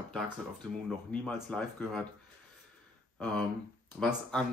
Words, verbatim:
Dark Side of the Moon noch niemals live gehört. Ähm, was an